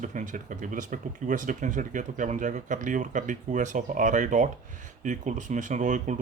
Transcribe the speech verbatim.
Differentiate कर दिया। With respect to Q S differentiate किया तो क्या बन जाएगा, करली और करली Q S of are I dot equal to summation rho equal to